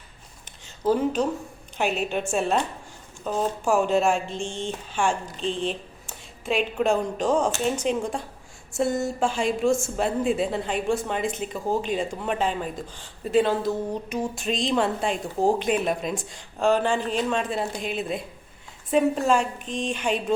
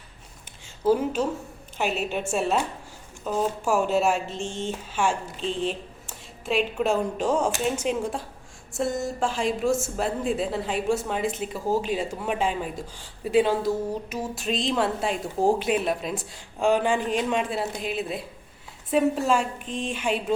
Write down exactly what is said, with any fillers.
ಉಂಟು ಹೈಲೈಟರ್ಸ್ ಎಲ್ಲ ಪೌಡರ್ ಆಗಲಿ, ಹಾಗೆ ಥ್ರೆಡ್ ಕೂಡ ಉಂಟು ಫ್ರೆಂಡ್ಸ್. ಏನು ಗೊತ್ತಾ, ಸ್ವಲ್ಪ ಹೈಬ್ರೋಸ್ ಬಂದಿದೆ. ನಾನು ಹೈಬ್ರೋಸ್ ಮಾಡಿಸ್ಲಿಕ್ಕೆ ಹೋಗಲಿಲ್ಲ, ತುಂಬ ಟೈಮ್ ಆಯಿತು. ಇದೇನೊಂದು ಟೂ ತ್ರೀ ಮಂತ್ ಆಯಿತು, ಹೋಗಲೇ ಇಲ್ಲ ಫ್ರೆಂಡ್ಸ್. ನಾನು ಏನು ಮಾಡ್ತೇನೆ ಅಂತ ಹೇಳಿದರೆ, ಸಿಂಪಲ್ಲಾಗಿ ಹೈಬ್ರೋ